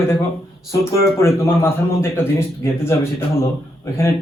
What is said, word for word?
দেখো শোধ করার পরে তোমার মাথার মধ্যে একটা জিনিস গেঁথে যাবে, সেটা হলো ওইখানে